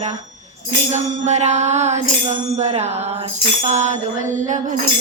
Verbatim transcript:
Digambara Digambara Shripad Vallabh